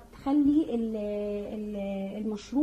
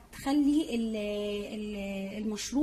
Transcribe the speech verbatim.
تخلي المشروب